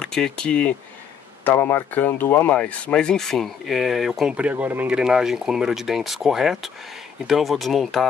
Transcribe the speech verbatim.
porque que estava marcando a mais. Mas enfim, é, eu comprei agora uma engrenagem com o número de dentes correto, então eu vou desmontar